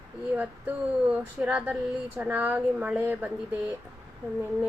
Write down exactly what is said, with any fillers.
ಇವತ್ತು ಶಿರಾದಲ್ಲಿ ಚೆನ್ನಾಗಿ ಮಳೆ ಬಂದಿದೆ. ನಿನ್ನೆ